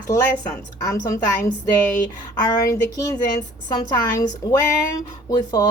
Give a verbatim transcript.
lessons. Um sometimes they are in the kinds, sometimes when we fall